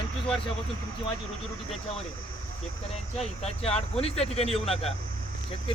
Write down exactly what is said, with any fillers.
पंचवीस वर्षापासून तुमची माझी रोजीरोटी त्याच्यावर आहे. शेतकऱ्यांच्या हिताच्या आड कोणीच त्या ठिकाणी येऊ नका. शेतकरी